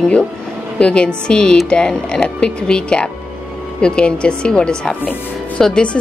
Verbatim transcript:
you you can see it, and, and a quick recap, you can just see what is happening. So this is